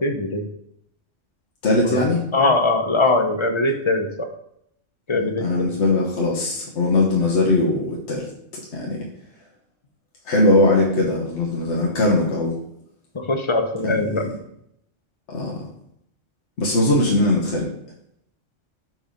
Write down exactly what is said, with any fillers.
تالت يعني؟ اه اه اه يبقى بيليه التالت صح كده بيليه انا التالت. بالنسبه لي بقى خلاص رونالدو نازاريو التالت يعني. حلو قوي عليك كده رونالدو نازاريو، انا كارمك اهو نخش على الثنائي بقى. يعني. اه بس ما اظنش اننا نتخانق.